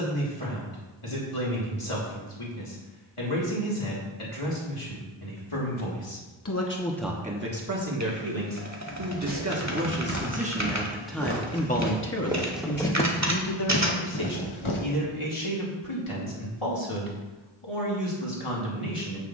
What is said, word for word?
Suddenly frowned, as if blaming himself for his weakness, and raising his head, addressed Micheline in a firm voice. Intellectual talk and of expressing their feelings, they would discuss Blush's position at the time, involuntarily introducing into their conversation either a shade of pretence and falsehood, or useless condemnation and